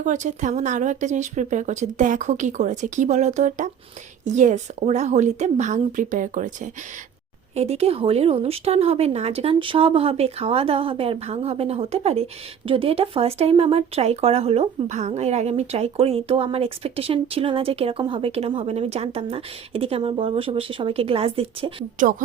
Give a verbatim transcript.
করেছে তেমন আরও একটা জিনিস প্রিপেয়ার করছে। দেখো কি করেছে, কি বলো তো এটা? ইয়েস, ওরা হোলিতে ভাং প্রিপেয়ার করেছে। এদিকে হোলির অনুষ্ঠান হবে, নাচ গান সব হবে, খাওয়া দাওয়া হবে, আর ভাং হবে না? হতে পারে। যদি এটা ফার্স্ট টাইম আমার ট্রাই করা হলো ভাং, এর আগে আমি ট্রাই করিনি, তো আমার এক্সপেকটেশন ছিল না যে কীরকম হবে কীরকম হবে না, আমি জানতাম না। এদিকে আমার বড় বসে বসে সবাইকে গ্লাস দিচ্ছে। যখন